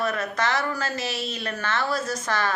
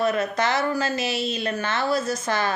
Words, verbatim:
तारुण्य येईल नाव जसा